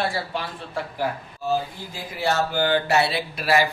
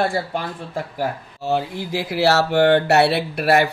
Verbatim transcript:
हजार पाँच सौ तक का। और ये देख रहे हैं आप डायरेक्ट ड्राइव